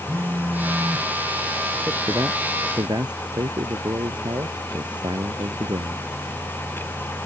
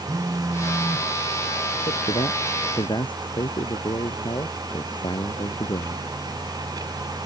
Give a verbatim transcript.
Picture that, the vast face of the glowing palace lay silent as the grave.